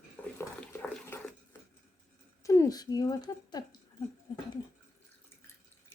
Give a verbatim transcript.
ትንሽዬ ወተት ጠብ እናደርግበታለን።